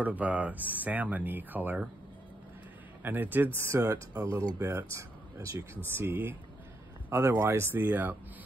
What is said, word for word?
sort of a salmon-y color. And it did soot a little bit, as you can see. Otherwise, the uh,